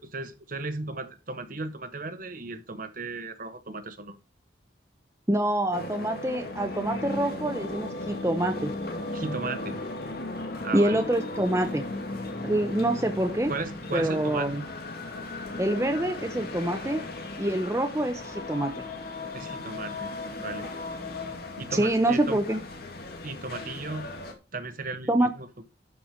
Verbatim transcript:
Ustedes, ustedes le dicen tomate, tomatillo al tomate verde y el tomate rojo, tomate solo. No, al tomate, al tomate rojo le decimos jitomate. Jitomate. Ah, y vale. El otro es tomate. No sé por qué. ¿Cuál es, cuál es el tomate? El verde es el tomate y el rojo es jitomate. Es jitomate, vale. ¿Y tomate, sí, no sé por qué. ¿Y tomatillo también sería el Toma mismo?